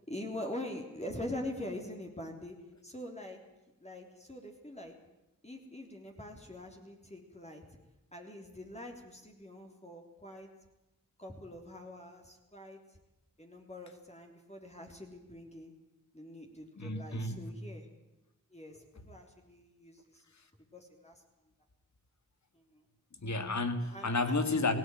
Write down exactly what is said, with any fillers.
it, when, when you- especially if you're using a band-aid, so like like so they feel like if if the NEPA should actually take light, at least the light will still be on for quite couple of hours, quite a number of time before they actually bring in the new the, the light. So here, yes, people actually use this because it lasts longer, you know. Yeah, and and I've And noticed that